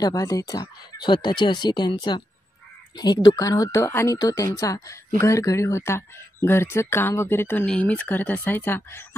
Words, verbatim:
डबा द्यायचा. स्वतःचे असे त्यांचं एक दुकान होतं आणि तो त्यांचा घरगडी होता. घरचं काम वगैरे तो नेहमीच करत असायचा.